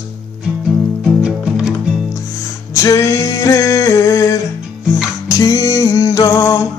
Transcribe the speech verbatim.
Jaded kingdom